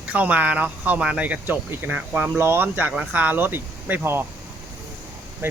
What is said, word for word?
เข้ามาเนาะเข้ามาในกระจกอีกนะความร้อนจากหลังคารถอีกไม่พอ